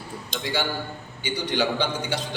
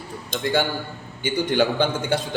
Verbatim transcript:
Tapi kan itu dilakukan ketika sudah